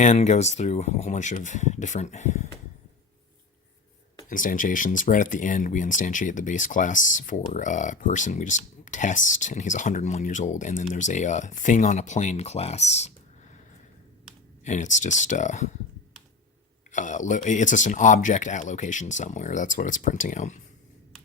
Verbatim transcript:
and goes through a whole bunch of different instantiations. Right at the end, we instantiate the base class for a uh, person. We just test, and he's one hundred one years old. And then there's a uh, thing on a plane class, and it's just uh, uh, lo- it's just an object at location somewhere. That's what it's printing out.